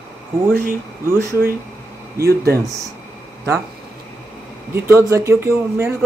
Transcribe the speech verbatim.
Rouge, Luxury e o Dance, tá? De todos aqui, o que eu menos